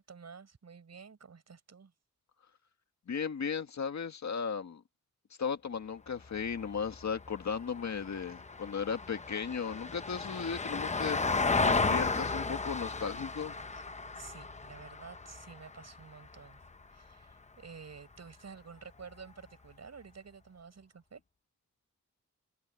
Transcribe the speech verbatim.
Tomás, muy bien, ¿cómo estás tú? Bien, bien, ¿sabes? Am, estaba tomando un café y nomás estaba acordándome de cuando era pequeño. ¿Nunca te ha sucedido que nomás te despiertas un poco nostálgico? Sí, la verdad sí me pasó un montón. Eh, ¿tuviste algún recuerdo en particular ahorita que te tomabas el café?